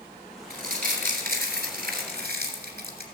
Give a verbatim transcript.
(no speech)